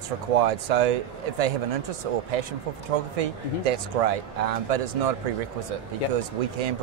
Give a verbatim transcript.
It's required, so if they have an interest or passion for photography, mm-hmm. that's great, um, but it's not a prerequisite because yep. we can